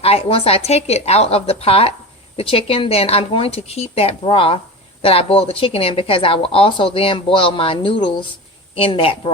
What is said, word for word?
I once I take it out of the pot, the chicken, then I'm going to keep that broth that I boiled the chicken in, because I will also then boil my noodles in that broth.